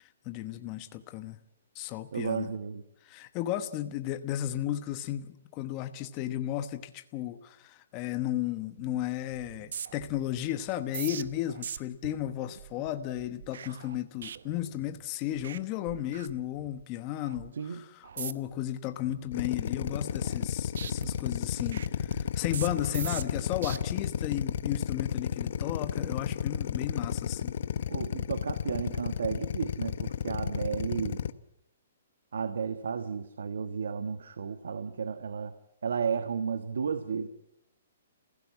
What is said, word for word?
no James Blunt tocando só o Eu gosto piano. dele. Eu gosto de- de- dessas músicas assim, quando o artista ele mostra que, tipo, é, não, não é tecnologia, sabe? É ele mesmo, tipo, ele tem uma voz foda, ele toca um instrumento, um instrumento que seja, ou um violão mesmo, ou um piano, Sim. ou alguma coisa, ele toca muito bem ali. Eu gosto desses, dessas coisas assim, sem banda, sem nada, que é só o artista e, e o instrumento ali que ele toca. Eu acho bem, bem massa, assim. Pô, e tocar piano e cantar é difícil, né? Porque a Adele, a Adele faz isso. Aí eu vi ela num show falando que era- ela, ela erra umas duas vezes.